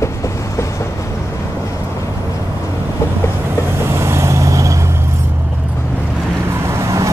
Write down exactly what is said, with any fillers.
(no speech)